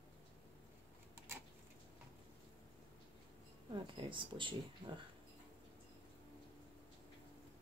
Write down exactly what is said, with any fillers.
Okay, squishy. Ugh.